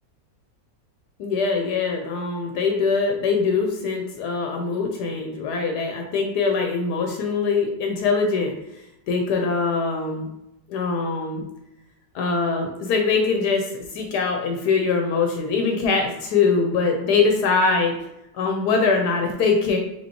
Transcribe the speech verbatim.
Yeah, yeah. Um, they do they do sense uh, a mood change, right? They, I think they're like emotionally intelligent. They could um um uh it's like they can just seek out and feel your emotions. Even cats too, but they decide um whether or not if they kick